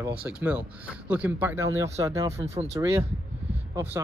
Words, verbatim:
or six mil. Looking back down the offside now from front to rear. Offside